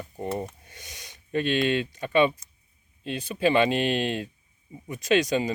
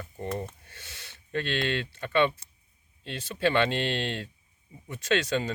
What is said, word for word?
같고, 여기 아까 이 숲에 많이 묻혀 있었는데